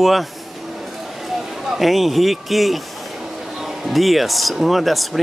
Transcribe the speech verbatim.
Rua Henrique Dias, uma das